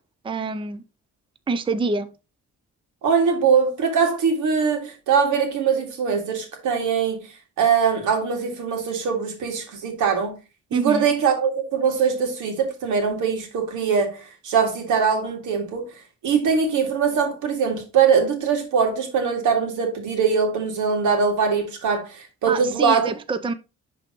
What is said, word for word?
hum, este dia. Olha, boa. Por acaso tive, estava a ver aqui umas influencers que têm ah, algumas informações sobre os países que visitaram e Uhum. guardei aqui algumas informações da Suíça, porque também era um país que eu queria já visitar há algum tempo. E tenho aqui informação que, por exemplo, para, de transportes, para não lhe estarmos a pedir a ele para nos andar a levar e a buscar para Ah, todo sim, até lado. porque eu também.